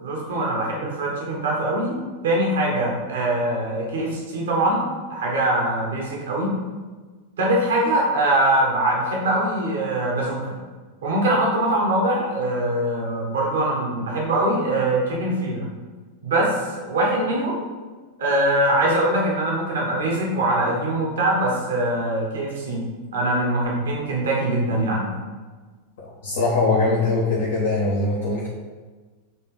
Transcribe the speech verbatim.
بُصّوا، أنا باحب الfried chicken بتاعته أوي. تاني حاجة آآ كي إف سي طبعًا، حاجة basic أوي. تالت حاجة آآ ع باحب أوي بازوكا، وممكن أحط مطعم رابع آآ برضه أنا م باحبه أوي آآ chicken filet. بس واحد منهم آآ عايز أقول لك إن أنا ممكن أبقى basic وعلى قديمه وبتاع، بس كي إف سي. أنا من محبين كنتاكي جدًا يعني. الصراحة هو جامد أوي كده كده يعني زي ما أنت قُلت.